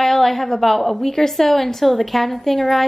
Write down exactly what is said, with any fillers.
I have about a week or so until the cabinet thing arrives.